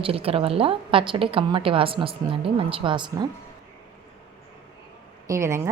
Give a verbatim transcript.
జీలకర్ర వల్ల పచ్చడి కమ్మటి వాసన వస్తుందండి, మంచి వాసన. ఈ విధంగా